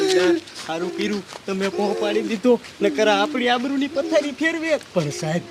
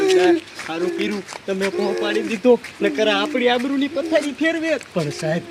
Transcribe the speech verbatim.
સારું કર્યું તમે પહોંચાડી દીધો, નકર આપણી આબરૂની પથારી ફેરવે. પણ સાહેબ